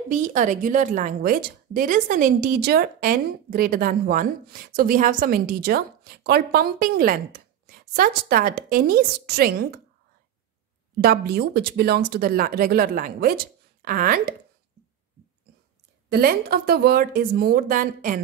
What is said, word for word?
be a regular language, there is an integer n greater than one. So we have some integer called pumping length, such that any string w, which belongs to the la regular language, and the length of the word is more than n.